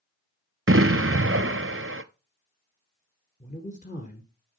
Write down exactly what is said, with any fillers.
When it was time